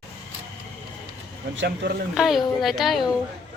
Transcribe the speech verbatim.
Ayo, ulit tayo.